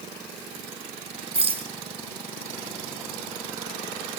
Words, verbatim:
(no speech)